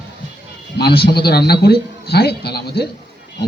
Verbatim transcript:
মানুষ মতো রান্না করে খায়, তাহলে আমাদের